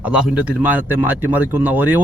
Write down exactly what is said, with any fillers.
അള്ളാഹുവിൻ്റെ തീരുമാനത്തെ മാറ്റിമറിക്കുന്ന ഒരേ